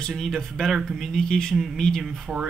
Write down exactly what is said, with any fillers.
a need of better communication medium for